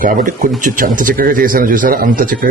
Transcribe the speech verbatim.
కాబట్టి కొంచెం అంత చిక్కగా చేశాను చూసారా, అంత చిక్కగా